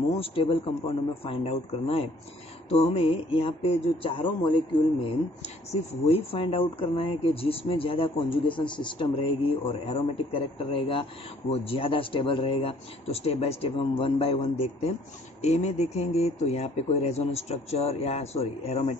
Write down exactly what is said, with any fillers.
Most stable compound हमें find out करना है, तो हमें यहाँ पे जो चारों मॉलिक्यूल में सिर्फ वही फाइंड आउट करना है कि जिसमें ज़्यादा कॉन्जुगेशन सिस्टम रहेगी और एरोमेटिक कैरेक्टर रहेगा, वो ज़्यादा स्टेबल रहेगा। तो स्टेप बाय स्टेप हम वन बाय वन देखते हैं। ए में देखेंगे तो यहाँ पे कोई रेजोनेंस स्ट्रक्चर या सॉरी एरोमेटिक